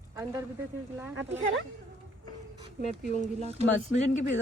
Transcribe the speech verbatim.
अंदर भी दे दे गिलास। आप पी खा रहा? मैं पीऊंगी ला। बस मुझे इनकी